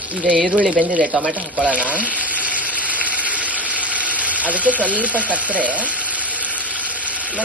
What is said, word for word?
ಈಗ ಈರುಳ್ಳಿ ಬೆಂದಿದೆ, ಟೊಮೆಟೊ ಹಾಕೊಳ್ಳೋಣ. ಅದಕ್ಕೆ ಸ್ವಲ್ಪ ಸಕ್ಕರೆ